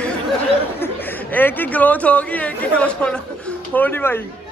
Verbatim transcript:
एक ही ग्रोथ होगी, एक ही ग्रोथ होना हो नहीं भाई।